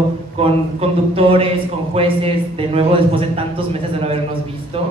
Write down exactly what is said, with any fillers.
con conductores, con jueces, de nuevo después de tantos meses de no habernos visto.